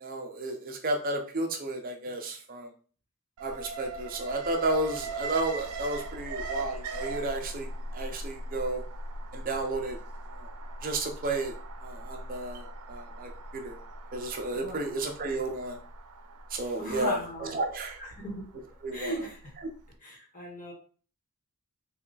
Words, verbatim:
You know, it, it's got that appeal to it, I guess, from my perspective. So I thought that was I thought that was pretty wild. You know, he would actually actually go and download it uh, just to play it uh, on the uh, my computer because it's really pretty. It's a pretty old one. So yeah, it's pretty wild. I know.